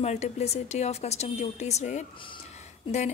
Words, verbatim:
multiplicity of custom duties rate, then